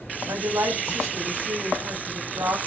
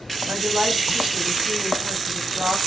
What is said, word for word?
I would like to see the senior person to drop